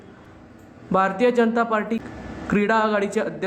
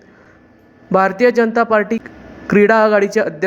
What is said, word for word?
Bharatiya Janata party क्रीडा आघाडीचे अध्यक्ष